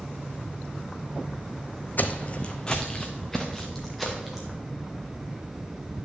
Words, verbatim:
(no speech)